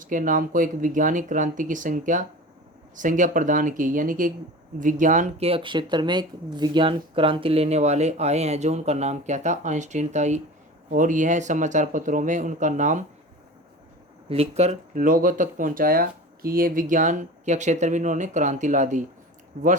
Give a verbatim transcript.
उसके नाम को एक वैज्ञानिक क्रांति की संख्या संज्ञा प्रदान की, यानी कि विज्ञान के क्षेत्र में एक विज्ञान क्रांति लेने वाले आए हैं जो उनका नाम क्या था, आइंस्टीन था। और यह समाचार पत्रों में उनका नाम लिखकर लोगों तक पहुंचाया कि ये विज्ञान के क्षेत्र में इन्होंने क्रांति ला दी। वर्ष